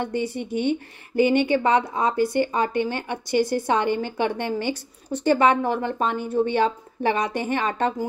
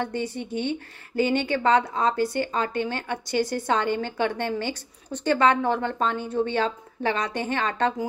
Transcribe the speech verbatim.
देसी घी लेने के बाद आप इसे आटे में अच्छे से सारे में कर दें मिक्स। उसके बाद नॉर्मल पानी जो भी आप लगाते हैं आटा गूंद